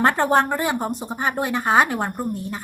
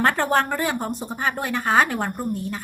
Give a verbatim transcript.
มัดระวังเรื่องของสุขภาพด้วยนะคะในวันพรุ่งนี้นะคะ